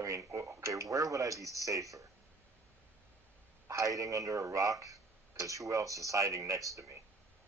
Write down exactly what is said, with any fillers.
I mean, okay, where would I be safer? Hiding under a rock? Because who else is hiding next to me?